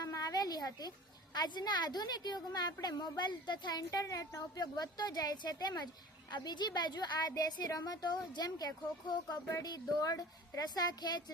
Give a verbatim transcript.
આવેલી હતી। આજના આધુનિક યુગમાં આપણે મોબાઈલ તથા ઇન્ટરનેટનો ઉપયોગ વધતો જાય છે, તેમજ બીજી બાજુ આ દેશી રમતો જેમ કે ખોખો, કબડ્ડી, દોડ, રસ્સાખેંચ